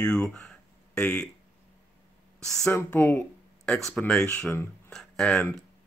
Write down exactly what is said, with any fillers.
you a simple explanation and